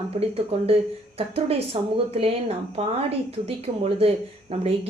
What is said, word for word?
நாம் பிடித்து கொண்டு கர்த்தருடைய சமூகத்திலே நாம் பாடி துதிக்கும் பொழுது நம்முடைய